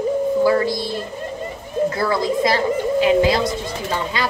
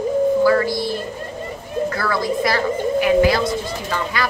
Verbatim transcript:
flirty, girly sound. And males just do not have